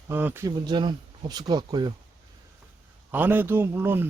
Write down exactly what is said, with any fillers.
어, 크게 문제는 없을 것 같고요. 안에도 물론